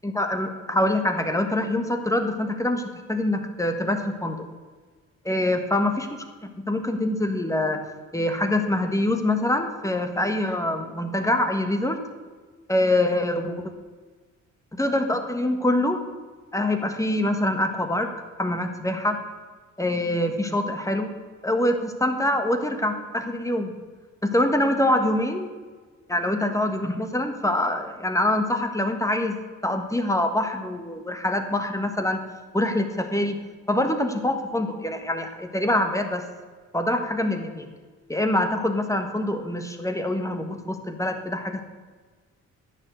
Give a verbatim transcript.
أنت م هاقول لك على حاجة، لو أنت رايح يوم صد رد فأنت كده مش هتحتاج إنك ت تبات في الفندق، آآ فما فيش مشكلة، أنت ممكن تنزل آآ حاجة اسمها day use مثلًا في في أي منتجع، أي resort آآ وتقدر تقضّي اليوم كله، آآ هيبقى في مثلًا aqua park حمامات سباحة، آآ في شاطئ حلو، وتستمتع وترجع آخر اليوم. بس لو أنت ناوي تقعد يومين، يعني لو أنت هتقعد يومين مثلًا، ف يعني أنا أنصحك لو أنت عايز تقضّيها بحر ورحلات بحر مثلًا ورحلة سفاري، فبرضه أنت مش هتقعد في فندق، يعني يعني تقريبًا على البيات بس، فقدامك حاجة من الاتنين، يا إما هتاخد مثلًا فندق مش غالي أوي موجود في وسط البلد كده حاجة